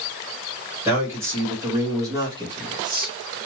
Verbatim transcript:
Now he could see that the ring was not continuous.